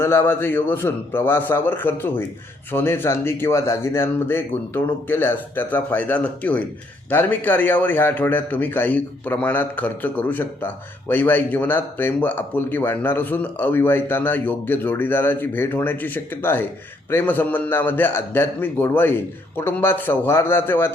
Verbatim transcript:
धनलाभाचे योग असून प्रवासावर खर्च होईल. सोने चांदी किंवा दागिन्यांमध्ये गुंतवणूक केल्यास त्याचा फायदा नक्की होईल. धार्मिक कार्यावर ह्या आठवड्यात तुम्ही काही प्रमाणात खर्च करू शकता. वैवाहिक जीवनात प्रेम व आपुलकी वाढणार असून अविवाहितांना योग्य जोडीदाराची भेट होण्याची शक्यता आहे. प्रेमसंबंधामध्ये आध्यात्मिक गोडवा येईल. कुटुंबात सौहार्दाचे वातावरण